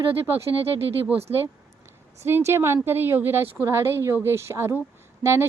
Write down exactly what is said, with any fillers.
विरोधी पक्षनेते D D Bhosale, श्रींचे मानकरी योगीराज कुऱ्हाडे, योगेश आरू, ज्ञानेश्वर